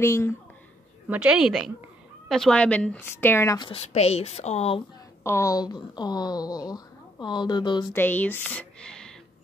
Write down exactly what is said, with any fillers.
much anything. That's why I've been staring off to space all, all, all, all of those days.